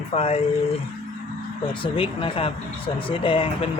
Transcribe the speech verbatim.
ไฟเปิดสวิตช์นะครับส่วนสีแดงเป็น